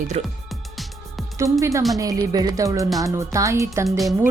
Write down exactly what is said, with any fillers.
ಇದ್ರು. ತುಂಬಿದ ಮನೆಯಲ್ಲಿ ಬೆಳೆದವಳು ನಾನು, ತಾಯಿ ತಂದೆ ಮೂರು